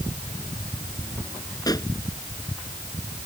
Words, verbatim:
(no speech)